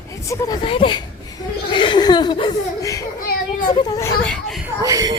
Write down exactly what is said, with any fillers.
집에 나가야 돼. 집에 나가야 돼.